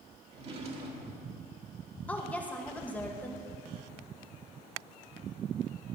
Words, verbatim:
Oh, yes, I have observed them.